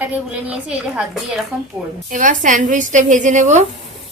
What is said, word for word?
আগে গুলে নিয়েছি, এই যে হাত দিয়ে এরকম করবে। এবার স্যান্ডউইচটা ভেজে নেব।